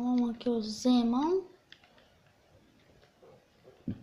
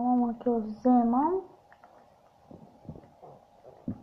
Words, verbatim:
Mam jakiegoś zema.